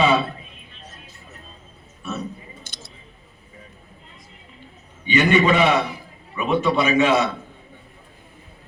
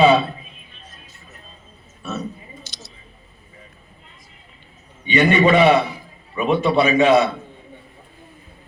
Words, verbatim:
ఇవన్నీ కూడా ప్రభుత్వ పరంగా